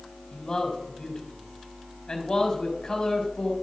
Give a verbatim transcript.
loved beauty, and was with colorful